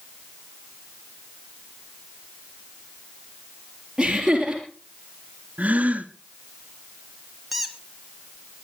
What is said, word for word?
(no speech)